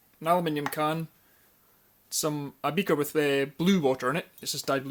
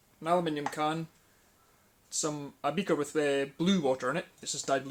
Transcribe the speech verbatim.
an aluminium can, some a beaker with uh, blue water in it. It's just dyed blue.